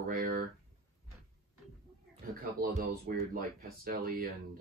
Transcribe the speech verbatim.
rare. A couple of those weird like pastel-y and